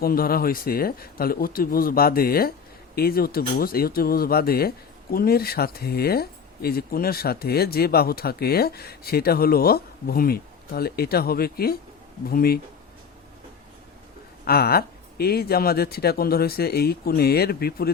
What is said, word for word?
কোণ ধরা হয়েছে, তাহলে অতিভুজ বাদে এই যে অতিভুজ, এই অতিভুজ বাদে কোণের সাথে এই যে কোণের সাথে যে বাহু থাকে সেটা হলো ভূমি, তাহলে এটা হবে কি ভূমি। আর এই যে আমাদের থিটা কোণ ধরা হয়েছে, এই কোণের বিপরীত